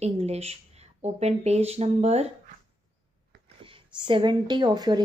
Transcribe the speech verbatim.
English. Open page number seventy of your